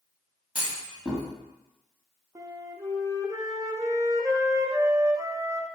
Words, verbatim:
(no speech)